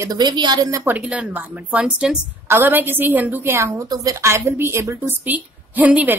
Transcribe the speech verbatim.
the way we are in the particular environment. For instance, अगर मैं किसी हिंदू के यहाँ हूँ तो फिर I will be able to speak Hindi very